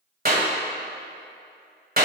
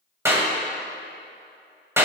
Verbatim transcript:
(no speech)